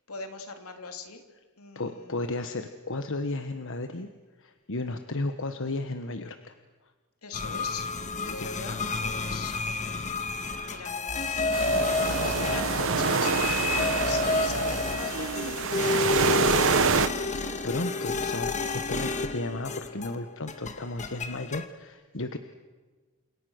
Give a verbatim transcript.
Podemos armarlo así. Po- podría ser cuatro días en Madrid y unos tres o cuatro días en Mallorca. Eso es. Pronto, o sea, justamente te llamaba porque me voy pronto, estamos ya en mayo. Yo que